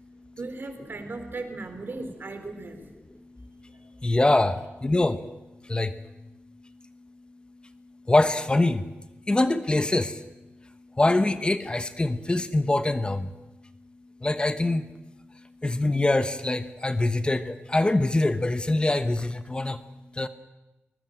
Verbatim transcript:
Do you have kind of that memories? I do have. Yeah, you know, like what's funny? Even the places where we ate ice cream feels important now. Like I think it's been years. Like I visited, I haven't visited, but recently I visited one of the